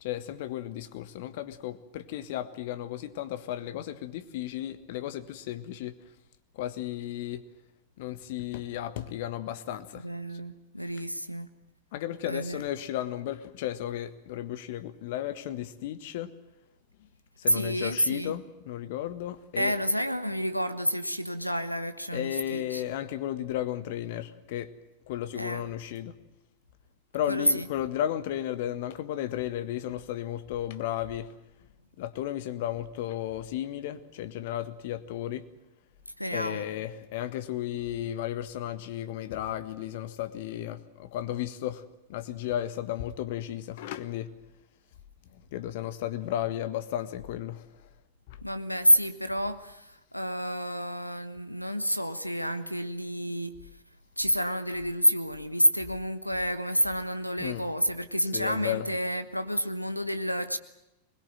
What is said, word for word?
Cioè, è sempre quello il discorso. Non capisco perché si applicano così tanto a fare le cose più difficili e le cose più semplici quasi non si applicano abbastanza. Cioè, verissimo. Anche perché adesso ne usciranno un bel po'. Cioè, so che dovrebbe uscire il live action di Stitch, se non è Sì, già uscito, sì. non ricordo. Eh, lo E, sai che non mi ricordo se è uscito già il live action di e Stitch. anche quello di Dragon Trainer, che quello sicuro non è Eh, uscito. Però quello lì, sì. quello di Dragon Trainer, vedendo anche un po' dei trailer, lì sono stati molto bravi. L'attore mi sembra molto simile, cioè in generale tutti gli attori. Speriamo. E, e anche sui vari personaggi come i draghi, lì sono stati. Quando ho visto la C G I è stata molto precisa, quindi credo siano stati bravi abbastanza in quello. Vabbè, sì, però eh, non so se anche lì ci saranno delle delusioni, viste comunque come stanno andando le Mm, cose, perché Sì, è vero. sinceramente proprio sul mondo del